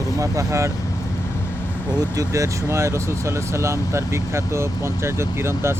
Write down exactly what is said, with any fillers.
রুমা পাহাড় উহুদ যুদ্ধের সময় রাসূল সাল্লাল্লাহু আলাইহি সাল্লাম তার বিখ্যাত পঞ্চাশ জন তীরন্দাজ